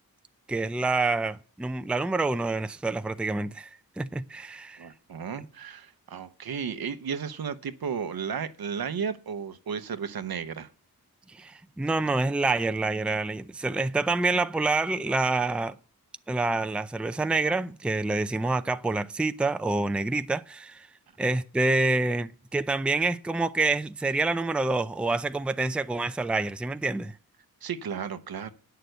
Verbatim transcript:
que es la, num- la número uno de Venezuela prácticamente. Ujú. Ah, ok. ¿Y y esa es una tipo la- lager o, o es cerveza negra? No, no, es Lager, Lager, la Lager. Se- Está también la Polar, la, la, la cerveza negra, que le decimos acá Polarcita o Negrita, este, que también es como que es- sería la número dos o hace competencia con esa Lager, ¿sí me entiendes? Sí, claro, claro.